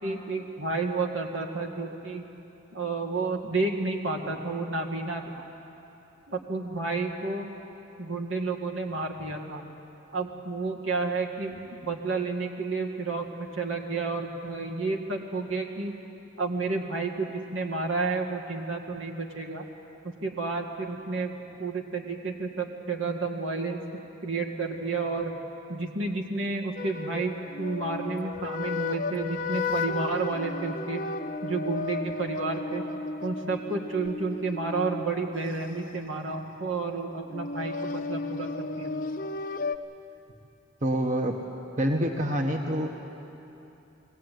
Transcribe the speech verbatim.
एक भाई हुआ करता था जो कि वो देख नहीं पाता था, वो नाबीना था, पर उस भाई को गुंडे लोगों ने मार दिया था। अब वो क्या है कि बदला लेने के लिए फिरौक में चला गया और ये तक हो गया कि अब मेरे भाई को जिसने मारा है वो जिंदा तो नहीं बचेगा। उसके बाद फिर उसने पूरे तरीके से सब जगह का वायलेंस क्रिएट कर दिया और जिसने जिसने उसके भाई को मारने में शामिल हुए थे, जितने परिवार वाले थे उसके, जो गुंडे के परिवार थे, उन सबको चुन चुन के मारा और बड़ी बेरहमी से मारा उनको और अपना भाई को बदला पूरा कर दिया। तो फिल्म की कहानी तो